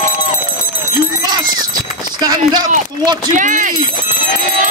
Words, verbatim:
You must stand up for what you believe.